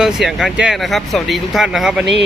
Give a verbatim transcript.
เสียงกลางแจ้งนะครับสวัสดีทุกท่านนะครับวันนี้